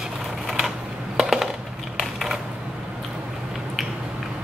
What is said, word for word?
(no speech)